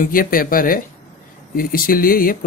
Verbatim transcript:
क्योंकि ये पेपर है इसीलिए ये